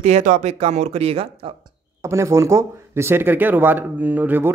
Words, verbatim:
है तो आप एक काम और करिएगा, अपने फ़ोन को रिसेट करके रिबूट